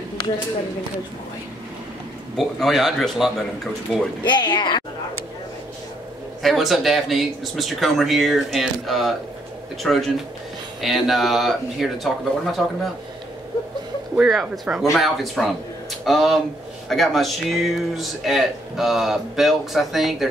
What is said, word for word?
You dress better than Coach Boyd. Boy, oh yeah, I dress a lot better than Coach Boyd. Yeah. Hey, what's up, Daphne? It's Mister Comer here, and uh, the Trojan, and uh, I'm here to talk about. What am I talking about? Where your outfit's from? Where my outfit's from? Um, I got my shoes at uh, Belk's, I think. They're